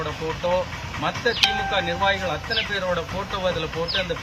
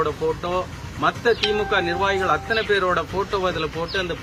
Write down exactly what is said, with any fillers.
photo மற்ற திமுக நிர்வாகிகள் அத்தனை பேரோட போட்டோ அதுல போட்டு அந்த